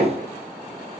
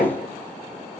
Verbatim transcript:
(no speech)